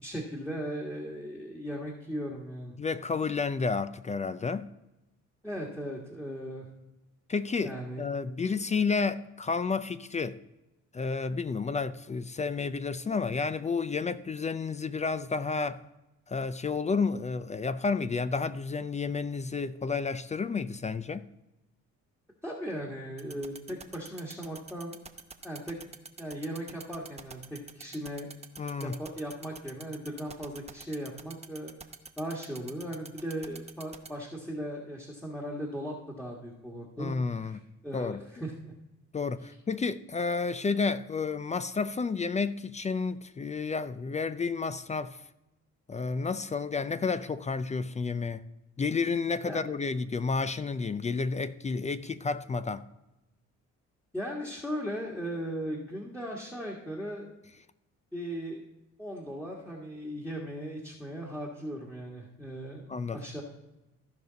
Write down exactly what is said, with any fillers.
bir şekilde e, yemek yiyorum yani. Ve kabullendi artık herhalde. Evet, evet. Peki e, yani e, birisiyle kalma fikri, e, bilmiyorum, buna sevmeyebilirsin ama yani bu yemek düzeninizi biraz daha e, şey olur mu, e, yapar mıydı? Yani daha düzenli yemenizi kolaylaştırır mıydı sence? tabii yani e, tek başına yaşamaktan, yani tek yani yemek yaparken yani tek kişine Hmm, yapa- yapmak yerine hani birden fazla kişiye yapmak e, daha şey oluyor. Hani bir de fa- başkasıyla yaşasam herhalde dolap da daha büyük olurdu. hmm, E, doğru. Doğru. Peki e, şeyde e, masrafın yemek için e, ya verdiğin masraf e, nasıl? Yani ne kadar çok harcıyorsun yemeğe? Gelirin ne kadar ya oraya gidiyor? Maaşının diyeyim. Gelir ek, eki katmadan. Yani şöyle e, günde aşağı yukarı bir on dolar hani yemeye içmeye harcıyorum yani e, Anladım. aşağı.